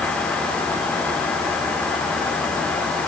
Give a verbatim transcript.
(no speech)